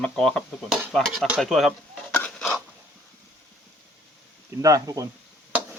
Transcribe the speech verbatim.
มะกอกครับทุกคนไปตักใส่ถ้วยครับกินได้ทุกคน